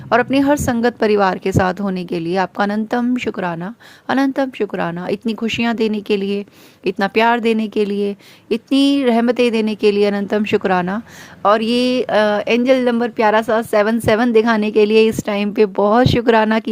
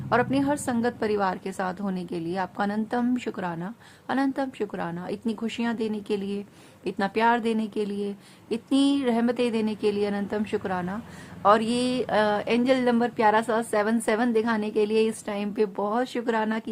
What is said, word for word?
और अपनी हर संगत परिवार के साथ होने के लिए आपका अनंतम शुक्राना, अनंतम शुक्राना। इतनी खुशियाँ देने के लिए, इतना प्यार देने के लिए, इतनी रहमतें देने के लिए अनंतम शुक्राना। और ये एंजल नंबर प्यारा सा सेवन सेवन दिखाने के लिए इस टाइम पे बहुत शुक्राना